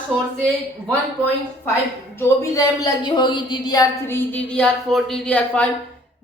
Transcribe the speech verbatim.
शोर से one point five जो भी रैम लगी होगी D D R three, D D R four, D D R five